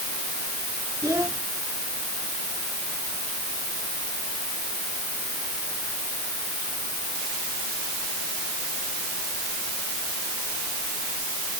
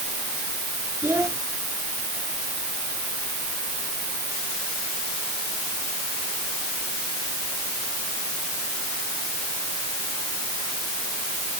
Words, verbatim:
Yeah.